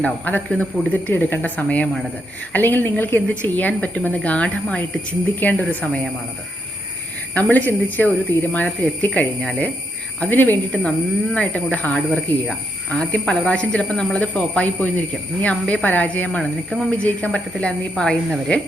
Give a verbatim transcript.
ഉണ്ടാവും. അതൊക്കെ ഒന്ന് പൊടിതട്ടി എടുക്കേണ്ട സമയമാണത്. അല്ലെങ്കിൽ നിങ്ങൾക്ക് എന്ത് ചെയ്യാൻ പറ്റുമെന്ന് ഗാഢമായിട്ട് ചിന്തിക്കേണ്ട ഒരു സമയമാണത്. നമ്മൾ ചിന്തിച്ച ഒരു തീരുമാനത്തിൽ എത്തിക്കഴിഞ്ഞാൽ അതിന് വേണ്ടിയിട്ട് നന്നായിട്ട് അങ്ങോട്ട് ഹാർഡ് വർക്ക് ചെയ്യുക. ആദ്യം പല പ്രാവശ്യം ചിലപ്പോൾ നമ്മളത് ഫ്ലോപ്പായി പോയിരിക്കും. നീ അമ്പേ പരാജയമാണ്, നിനക്കൊന്നും വിജയിക്കാൻ പറ്റത്തില്ല എന്നീ പറയുന്നവർ